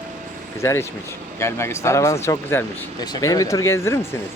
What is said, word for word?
Güzel içmiş. Gelmek ister Arabanız misin? Çok güzelmiş. Teşekkür Beni ederim. Bir tur gezdirir misiniz?